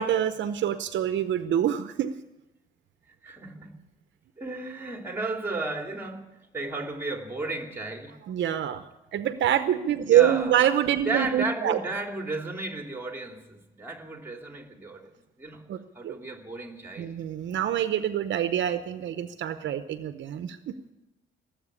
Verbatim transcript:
uh, some short story would do. And also, uh, you know, like how to be a boring child. Yeah, but that would be boring. Yeah, Why would anyone that do that would that? that would resonate with the audiences. That would resonate with the audiences. You know, how to Okay. be a boring child. Mhm. Now I get a good idea. I think I can start writing again.